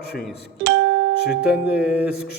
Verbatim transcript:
Czy ten